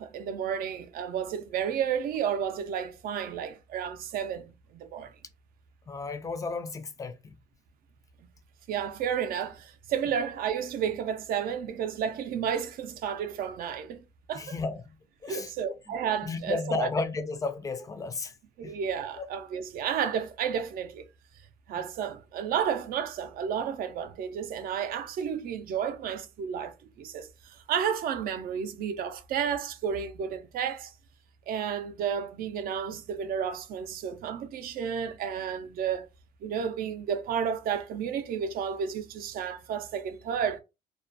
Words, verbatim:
in the morning? Uh, was it very early or was it like fine, like around seven in the morning? Uh, it was around six thirty. Yeah, fair enough. Similar, I used to wake up at seven because luckily my school started from nine. Yeah, So I had uh, that's the some advantages of day scholars. yeah, obviously. I had def- I definitely had some a lot of not some a lot of advantages, and I absolutely enjoyed my school life to pieces. I have fond memories, be it of tests, scoring good in tests, and uh, being announced the winner of swimsuit competition, and uh, you know being a part of that community which always used to stand first, second, third